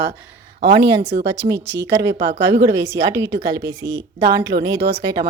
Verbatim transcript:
onions, పచ్చిమిర్చి, కరివేపాకు అవి కూడా వేసి అటు ఇటు కలిపేసి దాంట్లోనే దోసకాయ టమాటా